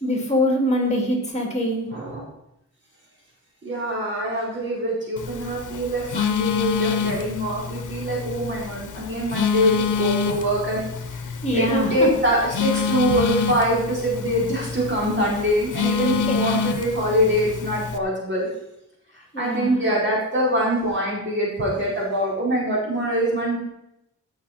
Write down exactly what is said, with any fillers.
before Monday hits again. Yeah, I agree with you. Whenever I feel like Sunday is just getting off, we feel like, oh my god, again Monday we'll go to work, and it would Yeah. take that six to five to six days just to come Sunday. And even if you want to take holiday, it's not possible. I Yeah. think yeah, that's the one point we get forget about. Oh my god, tomorrow is Monday.